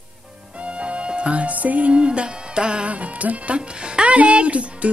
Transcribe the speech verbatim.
I sing da da da da. Alex!